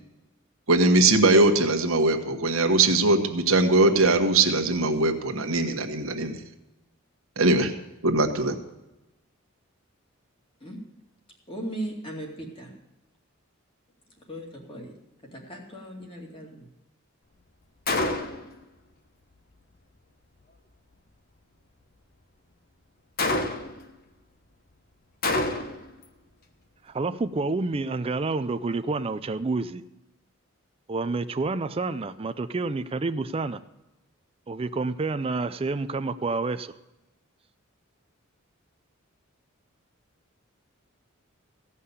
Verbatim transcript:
Kwenye misiba yote lazima uwepo, kwenye harusi zote, michango yote ya harusi lazima uwepo na nini na nini na nini. Anyway, good luck to them. Hmm? Umi amepita. Kwa hiyo itakuwa atakatwa au jina litarudi? Halafu kwa Umi angalau ndo kulikuwa na uchaguzi. Wamechuana sana, matokeo ni karibu sana ukikompea na sehemu kama kwa Aweso.